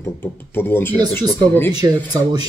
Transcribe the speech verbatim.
po, po, podłączę. Jest wszystko w opisie w całości.